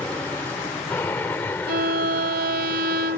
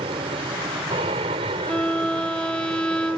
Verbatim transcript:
(no speech)